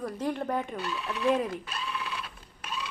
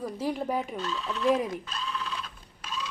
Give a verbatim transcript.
దీంట్లో బ్యాటరీ ఉంది, అది వేరేది.